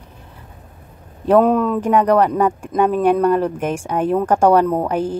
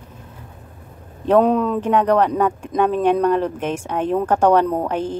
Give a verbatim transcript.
Yung ginagawa nat namin yan mga lod guys, ay yung katawan mo ay